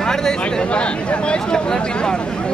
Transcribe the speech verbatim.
मार दे इसको